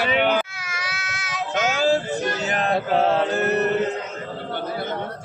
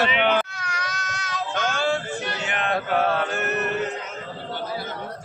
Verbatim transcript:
Sat Sri Akal.